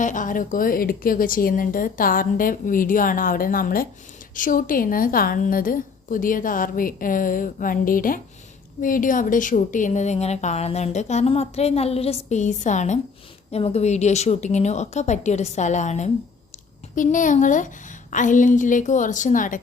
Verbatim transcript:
ആരൊക്കെ എടുക്കുകയൊക്കെ ചെയ്യുന്നുണ്ട്. താറിൻ്റെ വീഡിയോ ആണ് അവിടെ നമ്മൾ ഷൂട്ട് ചെയ്യുന്നത് കാണുന്നത്. പുതിയ താർ വണ്ടിയുടെ വീഡിയോ അവിടെ ഷൂട്ട് ചെയ്യുന്നത് ഇങ്ങനെ കാണുന്നുണ്ട്. കാരണം അത്രയും നല്ലൊരു സ്പേസാണ്, നമുക്ക് വീഡിയോ ഷൂട്ടിങ്ങിനും ഒക്കെ പറ്റിയൊരു സ്ഥലമാണ്. പിന്നെ ഞങ്ങൾ ഐലൻഡിലേക്ക് കുറച്ച് നട